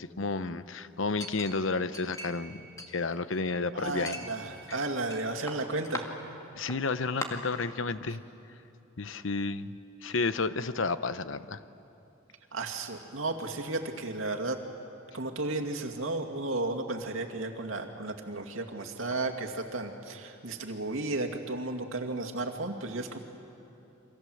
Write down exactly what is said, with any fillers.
como, como mil quinientos dólares le sacaron, que era lo que tenía ya para el viaje. Ah, la de vaciar la cuenta. Sí, le vaciaron la cuenta prácticamente. Y sí, sí, eso, eso todavía pasa, la verdad. Ah, no, pues sí, fíjate que la verdad, como tú bien dices, ¿no? Uno, uno pensaría que ya con la, con la tecnología como está, que está tan distribuida, que todo el mundo carga un smartphone, pues ya es como